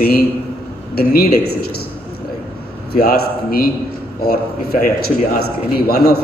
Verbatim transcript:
the need exists. Right? If you ask me, or if I actually ask any one of